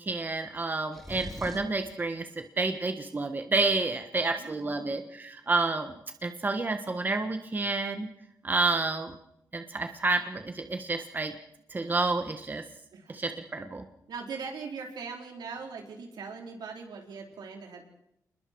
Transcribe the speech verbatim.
can, um and for them to experience it, they they just love it. They they absolutely love it. Um, and so, yeah, so whenever we can, um, and ti if time permit, it's ju it's just like to go, it's just it's just incredible. Now, did any of your family know? Like, did he tell anybody what he had planned ahead